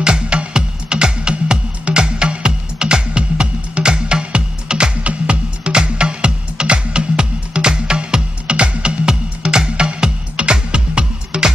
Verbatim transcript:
(no speech)